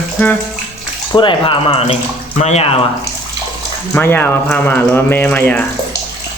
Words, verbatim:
ผู้ใดพามานี่มายาวะมายาวะพามาหรือว่าแม่มายา